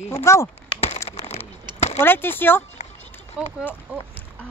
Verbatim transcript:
Hugaw. Walay tisyo? Oh, kuya. Oh.